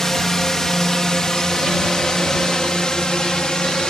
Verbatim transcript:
(no speech)